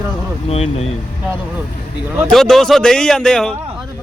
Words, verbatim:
ਨਹੀਂ ਨਹੀਂ ਜੋ ਦੋ ਸੌ ਦੇ ਹੀ ਜਾਂਦੇ ਉਹ